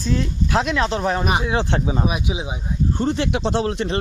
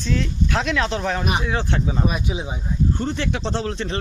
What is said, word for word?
থাকেনি আতর ভাই, অনেক থাকবে না ভাই, চলে যায় ভাই। শুরুতে একটা কথা বলেছেন